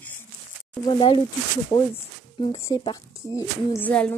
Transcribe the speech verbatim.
Voilà le tissu rose. Donc c'est parti, nous allons